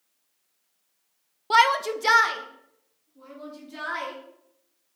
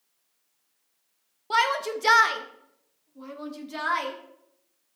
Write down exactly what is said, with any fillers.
Why won't you die? Why won't you die?